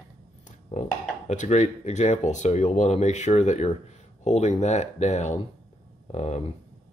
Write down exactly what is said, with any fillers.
Well, that's a great example. So you'll want to make sure that you're holding that down. Um,